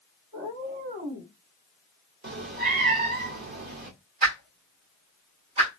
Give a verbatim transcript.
(no speech)